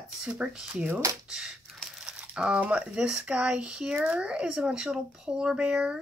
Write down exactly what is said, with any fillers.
Super cute. Um, this guy here is a bunch of little polar bears.